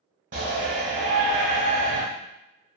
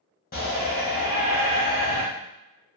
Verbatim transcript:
(no speech)